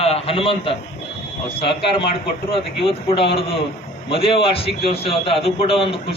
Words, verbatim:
ಹನುಮಂತ ಅವ್ರು ಸಹಕಾರ ಮಾಡಿಕೊಟ್ರು. ಅದಕ್ಕೆ ಇವತ್ತು ಕೂಡ ಅವ್ರದ್ದು ಮದುವೆ ವಾರ್ಷಿಕ ದಿವಸ ಅದು ಕೂಡ ಒಂದು